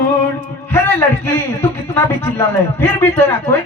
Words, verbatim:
अरे लड़की तू कितना भी चिल्ला ले फिर भी तेरा कोई